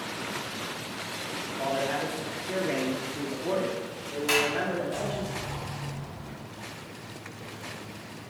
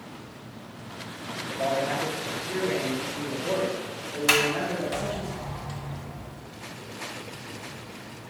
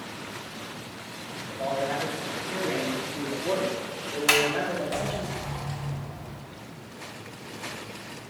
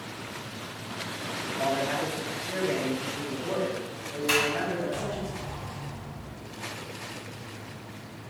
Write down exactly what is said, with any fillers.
All the methods of surveying we reported. There were methods of